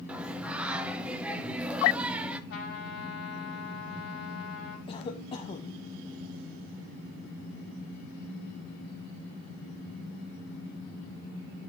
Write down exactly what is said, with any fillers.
(no speech)